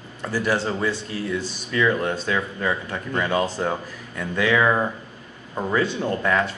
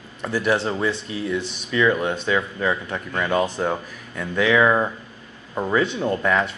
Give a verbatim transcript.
the Desert Whiskey is spiritless. They're, they're a Kentucky brand also. And their original batch